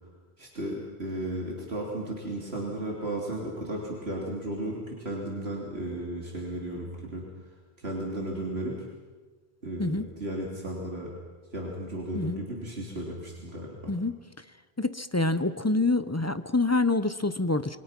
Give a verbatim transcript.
İşte e, etrafımdaki insanlara bazen o kadar çok yardımcı oluyorum ki kendimden e, şey veriyorum gibi. Kendimden ödün verip Hı hı. e, diğer insanlara yardımcı Hı oluyorum hı. gibi bir şey söylemiştim Hı galiba. hı. Evet, işte, yani, o konuyu he konu her ne olursa olsun bu arada çok